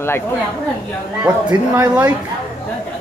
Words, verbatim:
Like, what didn't I like?